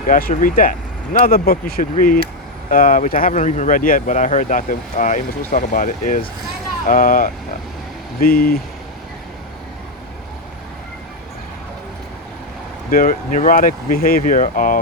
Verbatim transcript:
I should read that. Another book you should read, uh, which I haven't even read yet, but I heard Doctor Uh, Amos Woods talk about it, is uh, the the neurotic behavior of